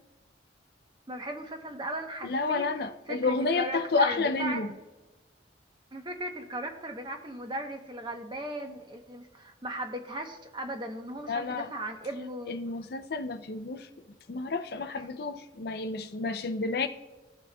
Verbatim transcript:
ما بحب المسلسل ده اولا، لا ولا حسيت انا، فكره الاغنيه بتاعته الكاركتر احلى بتاعت منه. فكره الكاركتر بتاعت المدرس الغلبان اللي مش ما حبيتهاش ابدا، وان هو مش عارف يدافع انا عن ابنه. المسلسل ما فيهوش، ما اعرفش، ما حبيتهوش، ما مش مش اندماج